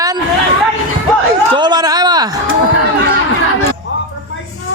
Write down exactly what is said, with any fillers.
โจรมาได้ป่ะ